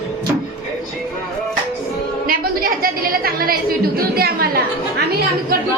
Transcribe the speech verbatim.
नाही पण तुझ्या हातात दिलेला चांगला राहील स्वीटू, तू दे आम्हाला, आम्ही आम्ही करतो.